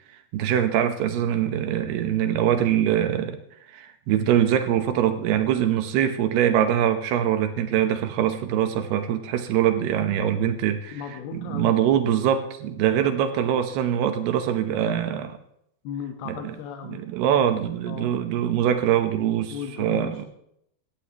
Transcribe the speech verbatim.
انت شايف، انت عرفت اساسا ان إن الاوقات اللي بيفضلوا يذاكروا فترة، يعني جزء من الصيف، وتلاقي بعدها بشهر ولا اتنين تلاقيه داخل خلاص في الدراسة، فتحس الولد يعني او البنت مضغوط قوي. مضغوط. بالظبط، ده غير الضغط اللي هو اساسا وقت الدراسة بيبقى امم تعبان فيها قوي. اه د- د- د- مذاكرة ودروس. ف... وامتحانات.